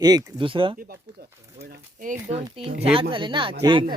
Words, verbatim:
एक दुसरा एक दोन तीन चार झाले ना.